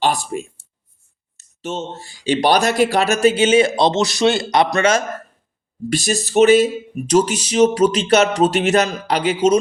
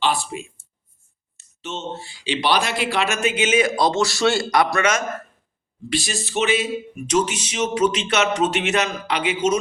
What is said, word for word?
আসবে। তো এই বাধাকে কাটাতে গেলে অবশ্যই আপনারা বিশেষ করে জ্যোতিষীয় প্রতিকার প্রতিবিধান আগে করুন।